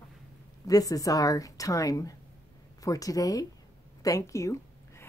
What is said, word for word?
this is our time for today. Thank you.